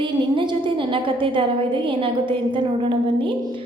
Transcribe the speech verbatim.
ನಿನ್ನ ಜೊತೆ ನನ್ನ ಕತೆ ಧಾರಾವಾಹಿದು ಏನಾಗುತ್ತೆ ಅಂತ ನೋಡೋಣ ಬನ್ನಿ.